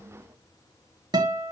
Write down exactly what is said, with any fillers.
(no speech)